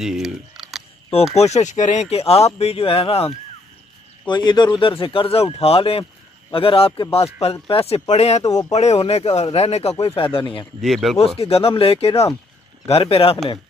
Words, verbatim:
जी। तो कोशिश करें कि आप भी जो है ना कोई इधर उधर से कर्जा उठा लें। अगर आपके पास पैसे पड़े हैं तो वो पड़े होने का रहने का कोई फायदा नहीं है जी। बिल्कुल उसकी कदम लेके ना घर पे रख लें।